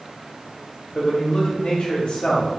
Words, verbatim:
But when you look at nature itself,